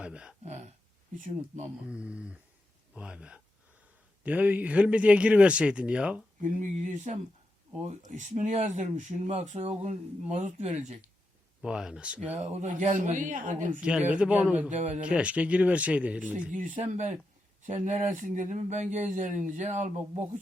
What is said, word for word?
Vay be. He, hiç unutmam onu. Hmm. Vay be. Ya Hilmi diye giriverseydin ya. Hilmi gidiysem o ismini yazdırmış. Hilmi Aksoy o gün mazot verilecek. Vay anasını. Ya o da gelmedi. Yani. O gün gelmedi bu onu. Keşke giriverseydin Hilmi. İşte girsem ben sen neresin dedim ben Geziler'in diyeceksin. Al bak boku